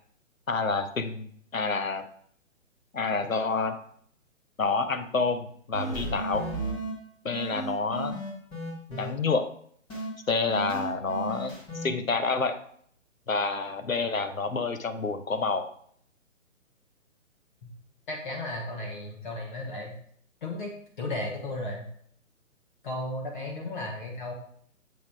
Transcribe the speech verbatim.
A là tinh, A là A là do nó ăn tôm và phi tảo, B là nó trắng nhuộm, C là nó sinh ra đã vậy, và D là nó bơi trong bùn có màu. Chắc chắn là câu này câu này nó lại trúng cái chủ đề của tôi rồi. Câu đáp án đúng là cái câu